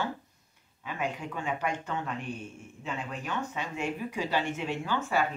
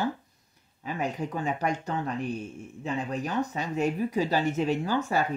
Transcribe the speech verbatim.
Hein, malgré qu'on n'a pas le temps dans, les, dans la voyance. Hein. Vous avez vu que dans les événements, ça arrive